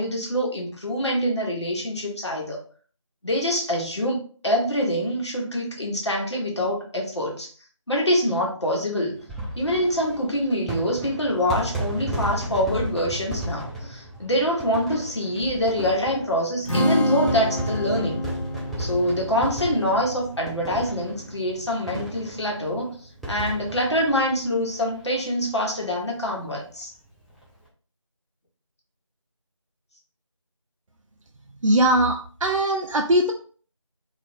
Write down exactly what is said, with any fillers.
the slow improvement in the relationships either. They just assume everything should click instantly without efforts. But it is not possible. Even in some cooking videos, people watch only fast forward versions now. They don't want to see the real time process, even though that's the learning. So, the constant noise of advertisements creates some mental clutter, and the cluttered minds lose some patience faster than the calm ones. Yeah, and uh, people